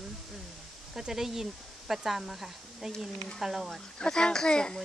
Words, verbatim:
ก็จะได้ยินประจำอะค่ะได้ยินตลอดก็ทั้งเคย